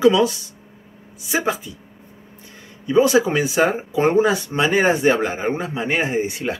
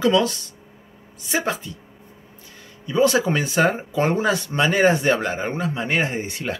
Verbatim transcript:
Commence, c'est parti. Y vamos a comenzar con algunas maneras de hablar, algunas maneras de decir las